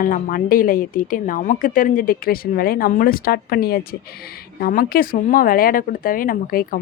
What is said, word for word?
நல்லா மண்டையில் ஏற்றிட்டு நமக்கு தெரிஞ்ச டெக்கரேஷன் வேலையை நம்மளும் ஸ்டார்ட் பண்ணியாச்சு. நமக்கே சும்மா விளையாட கொடுத்தாவே நம்ம கை கம்